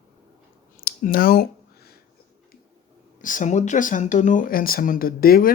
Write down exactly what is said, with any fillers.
Now, Samudra, Santanu, and Samantha, they were